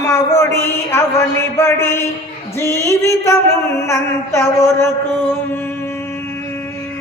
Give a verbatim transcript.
అమ్మఒడి అవని బడి జీవితమున్నంత వరకు